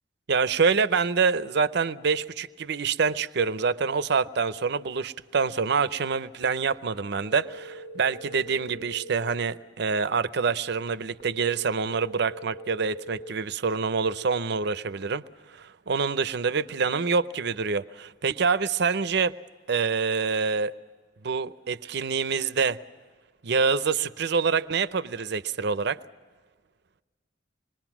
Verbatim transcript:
Ya şöyle, ben de zaten beş buçuk gibi işten çıkıyorum. Zaten o saatten sonra, buluştuktan sonra akşama bir plan yapmadım ben de. Belki dediğim gibi işte hani e, arkadaşlarımla birlikte gelirsem onları bırakmak ya da etmek gibi bir sorunum olursa onunla uğraşabilirim. Onun dışında bir planım yok gibi duruyor. Peki abi, sence e, bu etkinliğimizde Yağız'a sürpriz olarak ne yapabiliriz ekstra olarak?